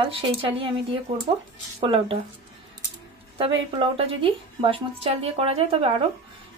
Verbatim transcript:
সেই চালই আমি দিয়ে করব পোলাওটা। তবে এই পোলাওটা যদি বাসমতি চাল দিয়ে করা যায় তবে আরও